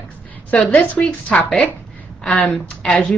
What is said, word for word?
So this week's topic, um, as you